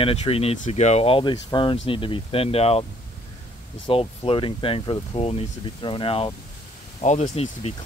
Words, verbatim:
Banana tree needs to go. All these ferns need to be thinned out. This old floating thing for the pool needs to be thrown out. All this needs to be cleaned.